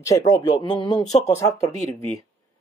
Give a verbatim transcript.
cioè proprio non, non so cos'altro dirvi.